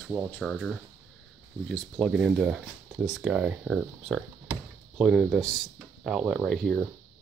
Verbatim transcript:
wall charger. We just plug it into this guy, or sorry, plug it into this outlet right here.